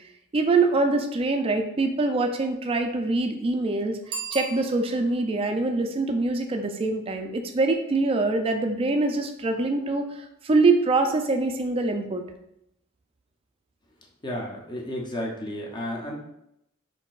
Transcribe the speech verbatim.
Even on this train, right, people watching try to read emails, check the social media, and even listen to music at the same time. It's very clear that the brain is just struggling to fully process any single input. Yeah, e- exactly. Uh, and